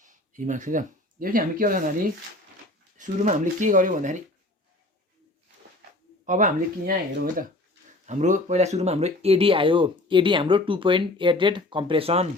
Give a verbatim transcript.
यी मार्क्स छ यो चाहिँ हामी के गर्छौँ भने सुरुमा हामीले के गर्यो भन्दाखेरि अब हामीले के यहाँ हेरौँ है त हाम्रो पहिला सुरुमा हाम्रो एडी आयो एडी हाम्रो two point at at compression